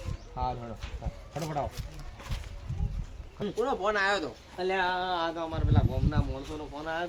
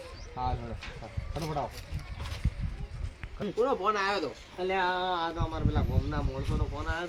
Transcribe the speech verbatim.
હા ફટાફટ આવો. કોનો ફોન આવ્યો તો? એટલે આ તો અમારા પેલા ગોમના મોણસોનો ફોન આવ્યો